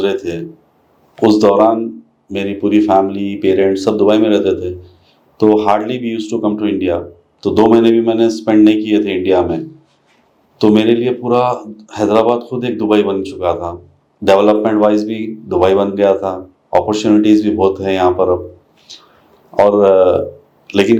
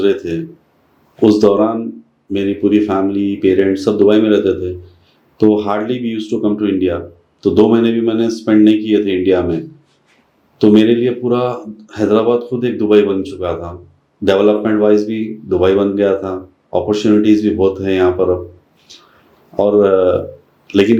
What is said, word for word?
रहे थे। उस दौरान मेरी पूरी फैमिली, पेरेंट्स सब दुबई में रहते थे, तो hardly we used to come to India. तो दो महीने भी मैंने स्पेंड नहीं किए थे इंडिया में। तो मेरे लिए पूरा हैदराबाद खुद एक दुबई बन चुका था। डेवलपमेंट वाइज भी दुबई बन गया था, अपॉर्चुनिटीज़ भी बहुत हैं यहाँ पर अब। और लेकिन